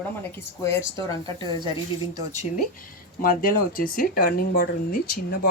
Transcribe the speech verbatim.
కూడా మనకి స్క్వేర్స్తో రంకట్ జరీ వీవింగ్తో వచ్చింది. మధ్యలో వచ్చేసి టర్నింగ్ బార్డర్ ఉంది, చిన్న